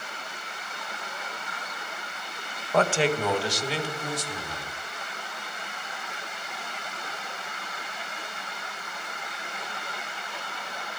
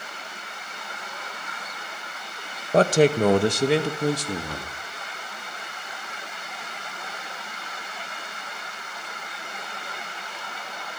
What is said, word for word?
But take notice, it ain't a policeman now.